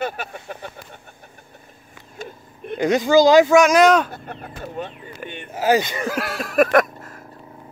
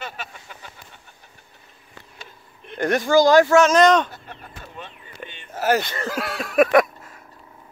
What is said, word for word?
Is this real life right now? Well, it is. I